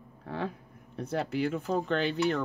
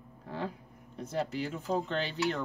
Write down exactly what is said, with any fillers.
Huh? Is that beautiful gravy or